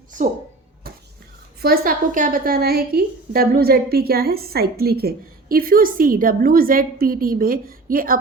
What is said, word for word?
So first आपको क्या बताना है कि डब्ल्यू जेड पी क्या है, साइक्लिक है. If you C W Z P T में ये